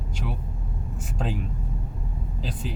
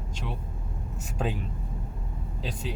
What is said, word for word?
โชคสปริง เอส ซี